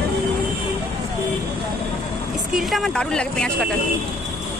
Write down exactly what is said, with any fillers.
স্কিলটা আমার দারুণ লাগে পেঁয়াজ কাটার।